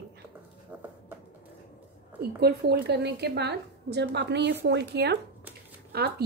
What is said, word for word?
equal fold करने के बाद जब आपने ये फोल्ड किया, आप